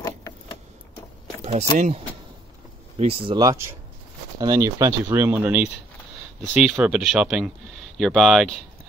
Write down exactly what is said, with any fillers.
Press in, releases the latch, and then you have plenty of room underneath the seat for a bit of shopping, your bag,